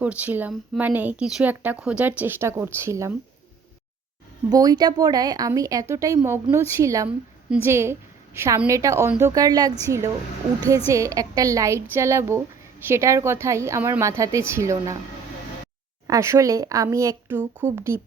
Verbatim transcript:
করছিলাম, মানে কিছু একটা খোঁজার চেষ্টা করছিলাম। বইটা পড়ায় আমি এতটাই মগ্ন ছিলাম যে সামনেটা অন্ধকার লাগছিল, উঠে যে একটা লাইট জ্বালাবো সেটার কথাই আমার মাথাতে ছিল না। আসলে আমি একটু খুব ডিপ